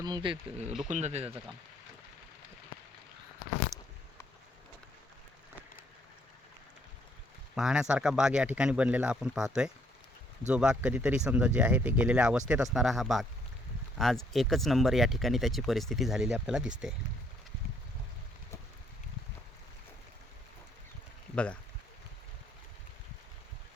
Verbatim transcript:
मग ते रुकून जाते त्याचं काम. पाहण्यासारखा बाग या ठिकाणी बनलेला आपण पाहतोय. जो बाग कधीतरी समजा जे आहे ते गेलेल्या अवस्थेत असणारा हा बाग आज एकच नंबर या ठिकाणी त्याची परिस्थिती झालेली आपल्याला दिसते. बघा